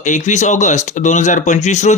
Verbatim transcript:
एकवीस ऑगस्ट दोन हजार पंचवीस रोजी